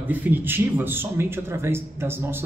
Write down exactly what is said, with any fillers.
definitiva somente através das nossas